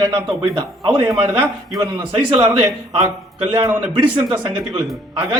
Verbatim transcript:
ಅಣ್ಣ ಅಂತ ಒಬ್ಬ ಇದ್ದ. ಅವ್ರು ಏನ್ ಮಾಡಿದ, ಇವನನ್ನು ಸಹಿಸಲಾರದೆ ಆ ಕಲ್ಯಾಣವನ್ನು ಬಿಡಿಸಿದಂತ ಸಂಗತಿಗಳಿದ್ವು. ಹಾಗಾಗಿ